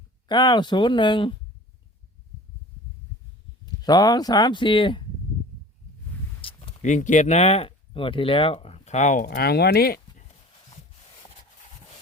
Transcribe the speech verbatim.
เก้าศูนย์หนึ่งสองสามสี่วิ่งเกียรตินะงวดที่แล้วเข้าอ่างวันนี้